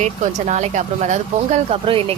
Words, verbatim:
கொஞ்ச நாளைக்கு அப்புறம், அதாவது பொங்கலுக்கு அப்புறம் இன்னைக்கு